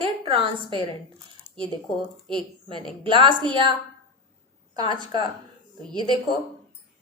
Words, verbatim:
Transparent. ये देखो एक मैंने ग्लास लिया कांच का, तो ये देखो